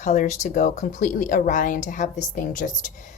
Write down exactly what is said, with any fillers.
colors to go completely awry and to have this thing just